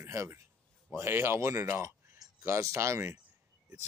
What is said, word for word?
in heaven. Well, hey, I won it all. God's timing. It's